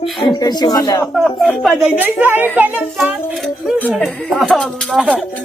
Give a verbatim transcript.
Ay, siya wala. Paday-day sa'yo ka lang, Dad. Allah.